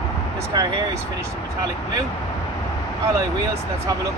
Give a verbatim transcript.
This car here is finished in metallic blue. Alloy wheels, let's have a look